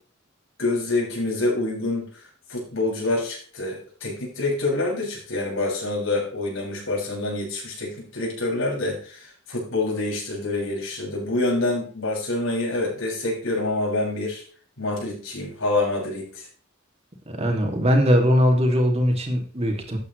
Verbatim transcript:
göz zevkimize uygun futbolcular çıktı. Teknik direktörler de çıktı. Yani Barcelona'da oynamış, Barcelona'dan yetişmiş teknik direktörler de futbolu değiştirdi ve geliştirdi. Bu yönden Barcelona'yı evet destekliyorum ama ben bir Madridçiyim. Hala Madrid. Yani ben de Ronaldo'cu olduğum için büyük ihtimal